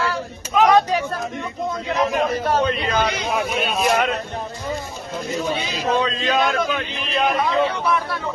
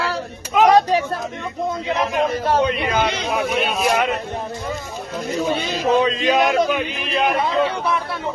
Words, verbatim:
ਉਹ ਦੇਖ ਸਕਦੇ ਹੋ ਫੋਨ ਜਿਹੜਾ ਚੋਰੀ ਦਾ। ਓ ਯਾਰ ਭਾਜੀ ਯਾਰ ਓ ਯਾਰ ਭਾਜੀ ਯਾਰ ਕਿਉਂ